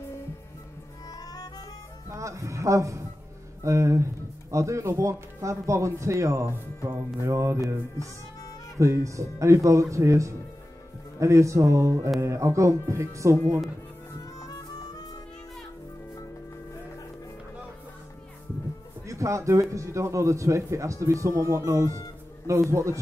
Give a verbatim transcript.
Have, uh, I do not want to have a volunteer from the audience, please. Any volunteers? Any at all? Uh, I'll go and pick someone. You can't do it because you don't know the trick. It has to be someone what knows knows what the